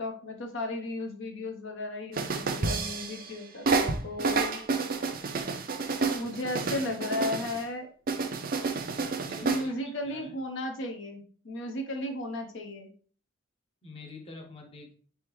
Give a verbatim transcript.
TikTok में तो सारी रील्स वीडियोस वगैरह ही दिखती होता है। तो मुझे ऐसे लग रहा है म्यूजिकली होना चाहिए, म्यूजिकली होना चाहिए। मेरी तरफ मत देख।